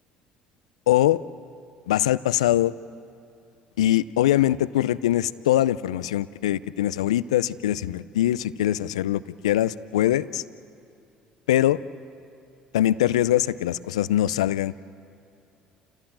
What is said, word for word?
O vas al pasado y obviamente tú retienes toda la información que, que tienes ahorita, si quieres invertir, si quieres hacer lo que quieras, puedes, pero también te arriesgas a que las cosas no salgan